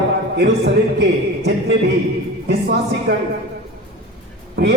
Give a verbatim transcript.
यरूशलेम के जितने भी विश्वासी गण